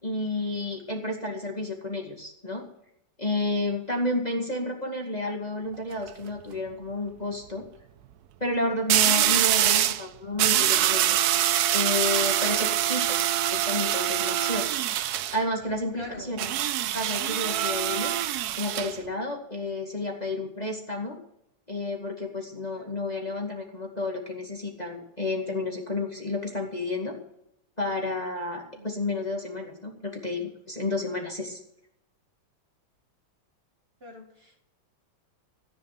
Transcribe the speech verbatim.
y el prestar el servicio con ellos, ¿no? Eh, también pensé en proponerle algo de voluntariados que no tuvieran como un costo, pero la verdad no, no he realizado como muy directamente. Eh, pero sé que existe, es también una opción. Además que las Claro. implicaciones, caso de que yo decida irme, como por ese lado, eh, sería pedir un préstamo, eh, porque pues no, no voy a levantarme como todo lo que necesitan eh, en términos económicos y lo que están pidiendo para, pues en menos de dos semanas, ¿no? Lo que te digo, pues en dos semanas es. Claro.